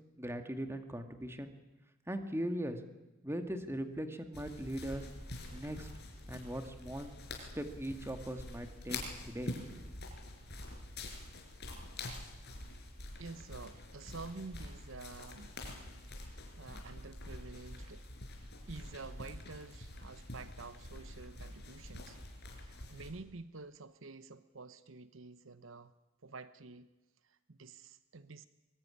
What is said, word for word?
gratitude, and contribution. I'm curious where this reflection might lead us next and what small step each of us might take today. Yes, so uh, solving these uh, uh, underprivileged is a vital aspect of social contributions. Many people face of positivities and uh, poverty, dis, dis